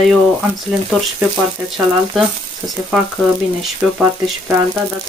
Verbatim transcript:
Eu am să le întorc și pe partea cealaltă, să se facă bine și pe o parte și pe alta, dar